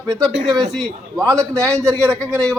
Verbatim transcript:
పెద్ద పీట వేసి వాళ్ళకు న్యాయం జరిగే రకంగానే